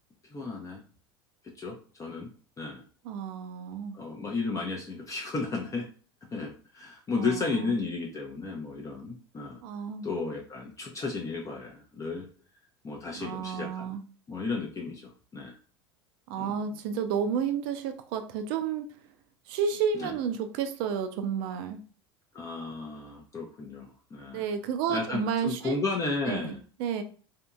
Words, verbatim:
피곤하네.겠죠 저는. 네. 어. 어 막 일을 많이 했으니까 피곤하네. 예. 뭐 늘상 있는 어. 일이기 때문에 뭐 이런 어 어. 또 약간 축 처진 일과를 뭐 다시금 시작하는 아. 뭐 이런 느낌이죠. 네. 음. 아 진짜 너무 힘드실 것 같아요. 좀 네. 쉬시면은 좋겠어요 정말. 아 그렇군요. 네. 네 그거는 약간 정말 좀 쉴 공간에 네. 네.